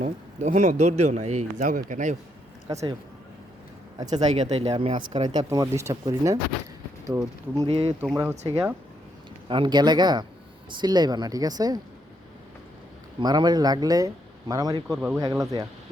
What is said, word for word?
শোনো দৌড় দিও না, এই যাও কাকে নাই কাছে। আচ্ছা জায়গা তাইলে আমি আজকে রাইতে আর তোমার ডিস্টার্ব করি না। তো তুমি তোমরা হচ্ছে গা আন গেলে গা চিল্লাইবা না, ঠিক আছে? মারামারি লাগলে মারামারি করবা, ও হেগলা দেয়া